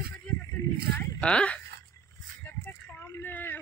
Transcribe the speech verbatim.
हाँ?